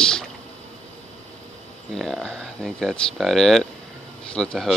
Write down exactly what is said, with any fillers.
Yeah, I think that's about it. Just let the hose